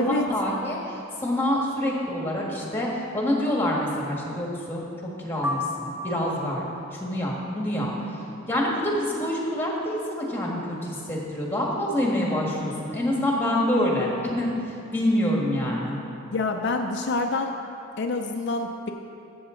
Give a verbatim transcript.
Hatta sana sürekli olarak işte bana diyorlar mesela işte Göksu çok kilo almışsın, biraz ver, şunu yap, bunu yap. Yani burada psikolojik olarak da insana kendini kötü hissettiriyor. Daha fazla yemeye başlıyorsun. En azından bende öyle. Bilmiyorum yani. Ya ben dışarıdan en azından